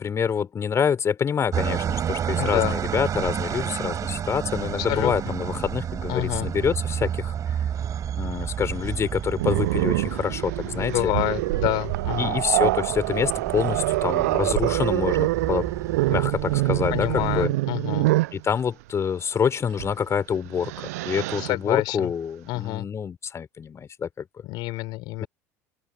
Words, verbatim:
Пример вот не нравится. Я понимаю, конечно, что что есть разные Да. ребята, разные люди с разной ситуацией, но иногда бывает там Абсолютно. на выходных, как говорится, Мгм. наберется всяких, м, скажем, людей, которые подвыпили очень хорошо, так знаете, Бывает, да. и и всё. То есть это место полностью там разрушено, можно по мягко так сказать, да, как Понимаю. бы. Мгм. И там вот, э, срочно нужна какая-то уборка. И эту вот Согласен. уборку, Мгм. ну, сами понимаете, да, как бы. Именно, име